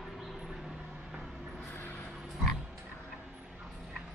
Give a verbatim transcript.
(no speech)